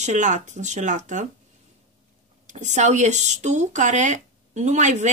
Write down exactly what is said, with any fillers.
înșelat, înșelată, sau ești tu care nu mai vezi